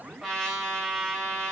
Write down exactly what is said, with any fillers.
(no speech)